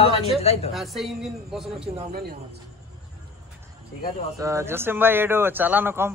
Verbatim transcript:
সেই ইঞ্জিন বসানোর চিন্তা ভাবনা নিয়ে আমার। ঠিক আছে জসিম ভাই, এটা চালানো কম